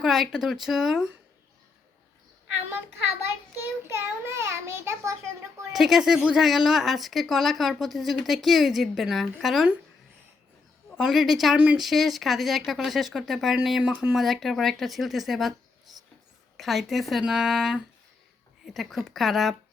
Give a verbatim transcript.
আরেকটা ধরছো। আমার খাবার কেউ কেউ নাই, আমি এটা পছন্দ করি। ঠিক আছে, বোঝা গেল আজকে কলা খাওয়ার প্রতিযোগিতায় কেউই জিতবে না, কারণ অলরেডি চার মিনিট শেষ। খাদিজা একটা কলা শেষ করতে পারেনি, মোহাম্মদ একটার পর একটা ছিলতেছে বা খাইতেছে না, এটা খুব খারাপ।